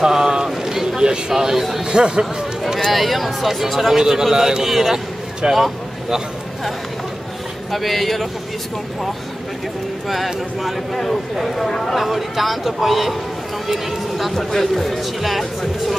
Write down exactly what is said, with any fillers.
Ah, riesci eh, io non so sinceramente cosa dire. No? No. Eh. Vabbè, io lo capisco un po', perché comunque è normale quando lavori tanto, poi non viene il risultato, poi è difficile.